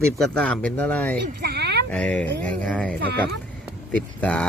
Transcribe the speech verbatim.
สิบกับสามเป็นเท่าไหร่สิบสามเออง่ายๆเท่ากับสิบสาม